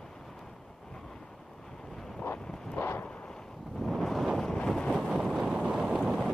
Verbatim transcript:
(no speech)